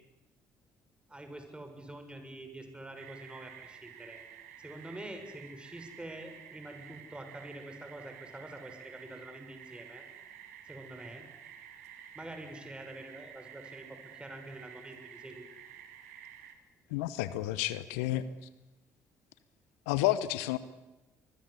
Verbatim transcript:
hai questo bisogno di, di esplorare cose nuove a prescindere. Secondo me, se riusciste prima di tutto a capire questa cosa, e questa cosa può essere capita solamente insieme, secondo me, magari riuscirei ad avere la situazione un po' più chiara anche nella tua mente. Mi segui? Ma sai cosa c'è? Che a volte ci sono